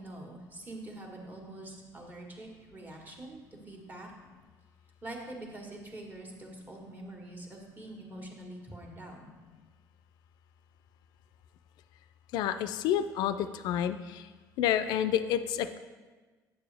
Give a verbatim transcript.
know seem to have an almost allergic reaction to feedback, likely because it triggers those old memories of being emotionally torn down. Yeah, I see it all the time, you know, and it's a